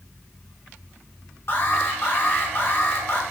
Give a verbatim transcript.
(no speech)